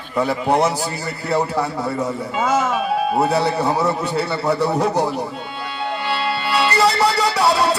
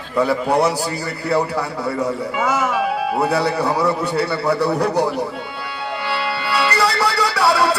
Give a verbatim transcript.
कहले पवन सिंह के किया उठान भई रहले हां हो जाले कि हमरो कुछ है ना कहता उहो बोले